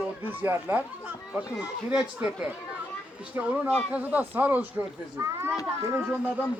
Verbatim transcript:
O düz yerler. Bakın Kireçtepe. İşte onun arkası da Saros Körfezi. Televizyonlardan